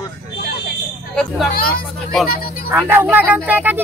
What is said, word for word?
আমরা উলা গান